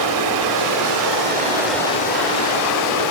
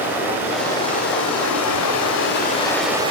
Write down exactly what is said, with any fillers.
(no speech)